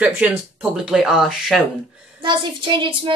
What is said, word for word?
Descriptions publicly are shown. That's if you change it to